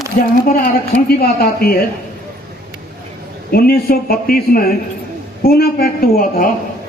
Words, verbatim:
जहाँ पर आरक्षण की बात आती है, उन्नीस सौ बत्तीस में पूना पैक्ट हुआ था